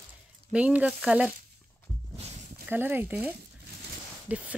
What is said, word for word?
మెయిన్గా colour colour అయితే different